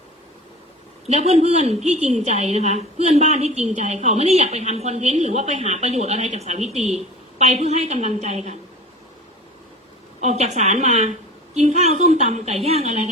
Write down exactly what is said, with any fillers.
แล้วเพื่อนๆที่จริงใจนะคะเพื่อนบ้านที่จริงใจเขาไม่ได้อยากไปทำคอนเทนต์หรือว่าไปหาประโยชน์อะไรจากสาวิตรีไปเพื่อให้กำลังใจกันออกจากศาลมากินข้าวส้มตำไก่ย่างอะไร